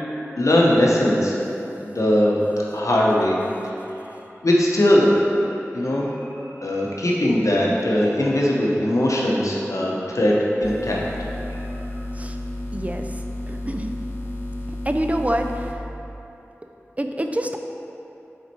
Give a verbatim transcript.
learn lessons the hard way, with still, you know, uh, keeping that uh, invisible emotions uh, thread intact. Yes. And you know what? It, it just